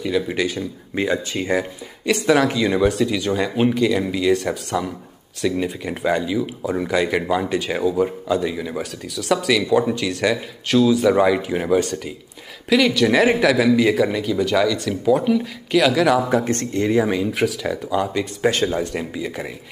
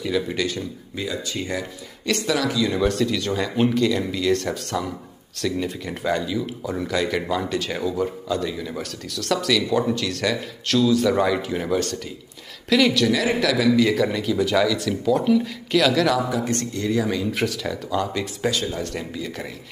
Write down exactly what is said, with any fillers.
की रेपुटेशन भी अच्छी है। इस तरह की यूनिवर्सिटीज़ जो हैं उनके M B as have some significant value और उनका एक एडवांटेज है ओवर अदर यूनिवर्सिटीज। तो सबसे इंपॉर्टेंट चीज़ है चूज द राइट यूनिवर्सिटी। फिर एक जेनेरिक टाइप एम बी ए करने की बजाय इट्स इंपॉर्टेंट कि अगर आपका किसी एरिया में इंटरेस्ट है तो आप एक स्पेशलाइज्ड एम बी ए करें।